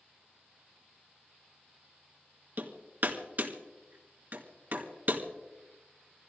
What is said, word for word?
(no speech)